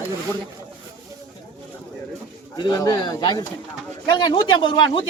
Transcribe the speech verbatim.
இது வந்து ஜாகிர் கேளுங்க நூத்தி ஐம்பது ரூபா நூத்தி